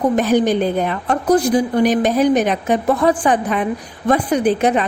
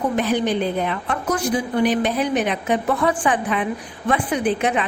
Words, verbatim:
को महल में ले गया और कुछ दिन उन्हें महल में रखकर बहुत सा धन वस्त्र देकर